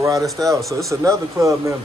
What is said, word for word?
Ride style. So it's another club member.